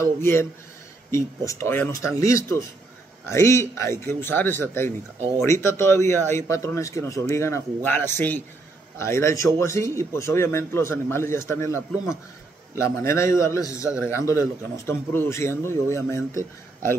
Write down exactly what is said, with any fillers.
bien y pues todavía no están listos. Ahí hay que usar esa técnica. Ahorita todavía hay patrones que nos obligan a jugar así, a ir al show así, y pues obviamente los animales ya están en la pluma. La manera de ayudarles es agregándoles lo que no están produciendo y obviamente algo